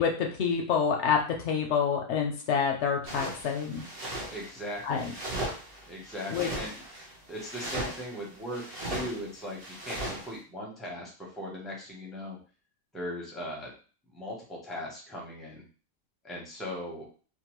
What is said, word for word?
with the people at the table, and instead they're texting. Exactly. And, exactly. Which, and it's the same thing with work too. It's like you can't complete one task before the next thing you know, there's uh, multiple tasks coming in, and so